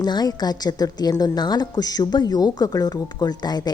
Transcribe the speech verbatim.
ವಿನಾಯಕ ಚತುರ್ಥಿಯಂದು ನಾಲ್ಕು ಶುಭ ಯೋಗಗಳು ರೂಪುಗೊಳ್ತಾ ಇದೆ.